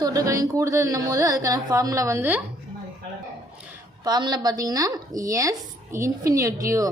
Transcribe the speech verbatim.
தோற்றங்களின் கூடுதல் போது அதுக்கான ஃபார்முலா வந்து ஃபார்முலா பார்த்தீங்கன்னா எஸ் இன்ஃபினிட்டிவ்